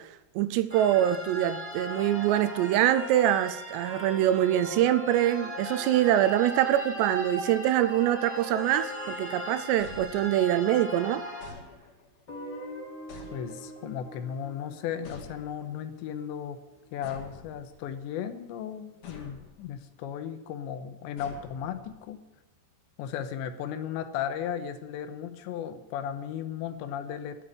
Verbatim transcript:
Un chico estudia- eh, muy buen estudiante, has, has rendido muy bien siempre. Eso sí, la verdad me está preocupando. ¿Y sientes alguna otra cosa más? Porque capaz es cuestión de ir al médico, ¿no? Pues como que no, no sé, o sea, no, no entiendo qué hago, o sea, estoy yendo, y estoy como en automático, o sea, si me ponen una tarea y es leer mucho, para mí un montonal de letras